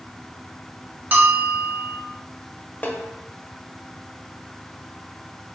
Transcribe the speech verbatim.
(no speech)